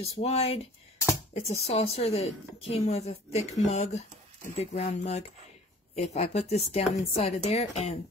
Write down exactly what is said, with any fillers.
inches wide. It's a saucer that came with a thick mug, a big round mug. If I put this down inside of there and